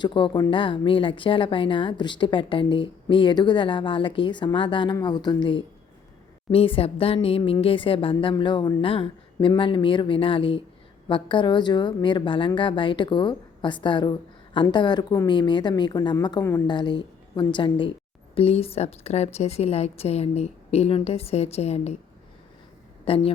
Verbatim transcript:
ఉంచుకోకుండా మీ లక్ష్యాలపైన దృష్టి పెట్టండి. మీ ఎదుగుదల వాళ్ళకి సమాధానం అవుతుంది. మీ శబ్దాన్ని మింగేసే బంధంలో ఉన్న మిమ్మల్ని మీరు వినాలి. ఒక్కరోజు మీరు బలంగా బయటకు వస్తారు. అంతవరకు మీ మీద మీకు నమ్మకం ఉండాలి ఉంచండి. ప్లీజ్ సబ్స్క్రైబ్ చేసి లైక్ చేయండి. వీలుంటే షేర్ చేయండి. ధన్యవాదాలు.